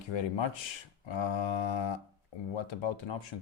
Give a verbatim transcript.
you very much. Uh, what about an option